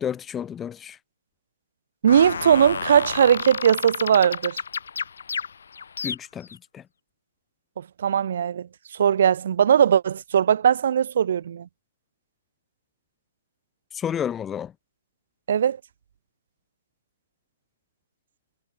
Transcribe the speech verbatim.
dört üç oldu, dört üç. Newton'un kaç hareket yasası vardır? üç tabii ki de. Of tamam ya, evet. Sor gelsin. Bana da basit sor. Bak ben sana ne soruyorum ya. Soruyorum o zaman. Evet.